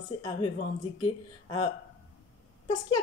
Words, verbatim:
à revendiquer, à... parce qu'il y a